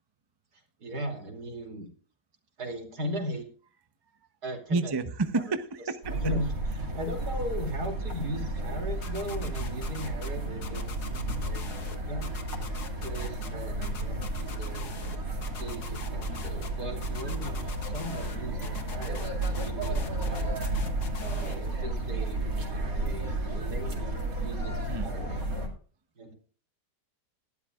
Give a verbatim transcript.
Yeah, I mean, I kind of hate. Uh, Me kinda, too. I don't know how to use Arid though when I'm using Arid versus because uh, the the the but when someone uses Arid, uh, because they my lady uses Mm. Arid, and